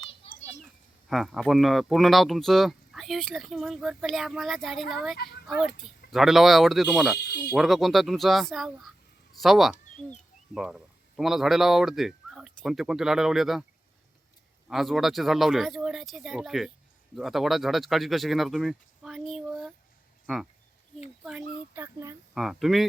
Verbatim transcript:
हां, आपण पूर्ण नाव तुमचं? आयुष लक्ष्मण गोरपले. आम्हाला झाडे लावाय आवडते. झाडे लावाय आवडते तुम्हाला? वर्ग कोणता आहे तुमचा? सहावा. सहावा? बरं बरं. तुम्हाला झाडे लावा आवडते? कोणते कोणते झाडे लावली आता? आज वडाचे झाड लावले? आज वडाचे झाड. ओके. आता वडाच्या झाडाची काळजी कशी घेणार तुम्ही? पाणी व हां पाणी टाकणार. हां, तुम्ही